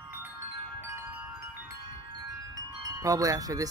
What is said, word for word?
Probably after this